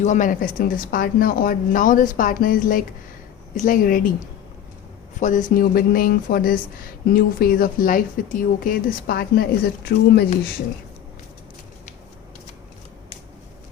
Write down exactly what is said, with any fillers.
you are manifesting this partner, or now this partner is like is like ready for this new beginning, for this new phase of life with you. Okay, this partner is a true magician.